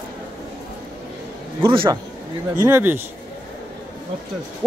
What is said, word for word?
Gruşa. yirmi beş. Yine beş.